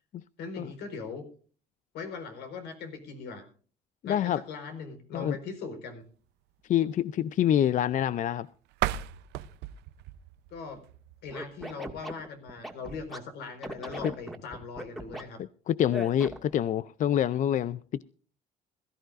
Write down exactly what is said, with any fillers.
งั้นอย่างนี้ก็เดี๋ยวไว้วันหลังเราก็นัดกันไปกินดีกว่านัดได้กันครับสักร้านหนึ่งลองไปพิสูจน์กันพี่พี่พี่พี่มีร้านแนะนำไหมล่ะครับก็ไอ้ร้านที่เราว่าว่ากันมาเราเลือกมาสักร้านกันเลยแล้วลองไปตามรอยกันดูนะครับก๋วยเตี๋ยวหมูพี่ก๋วยเตี๋ยวหมูต้องเรืองต้องเรือง